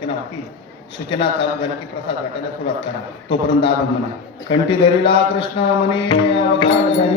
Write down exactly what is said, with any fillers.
की सूचना चालू झाली की प्रसाद वाटायला सुरुवात करा. तोपर्यंत आपण म्हणा कंठी धरिला कृष्ण म्हणे